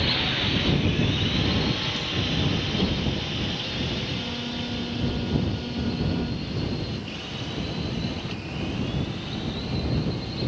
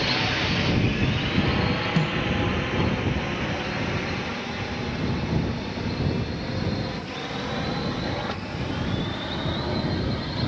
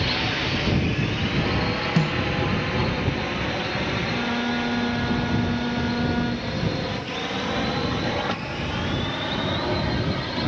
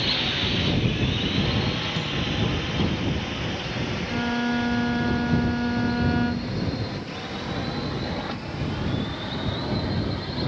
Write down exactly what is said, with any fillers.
(no speech)